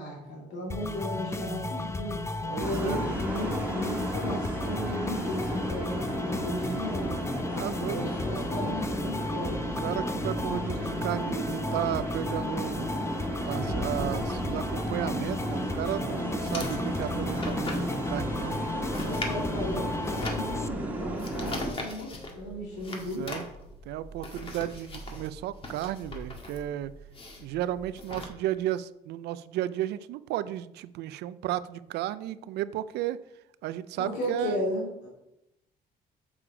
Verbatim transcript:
Ai, cara, pelo amor de Deus, não o cara que vai com o de carne tá pegando as, as, os acompanhamentos, o cara não sabe explicar para o de carne. É, tem a oportunidade de comer só carne, velho, que é geralmente no nosso dia a dia, no nosso dia a dia a gente não pode tipo encher um prato de carne e comer porque a gente sabe porque que é, é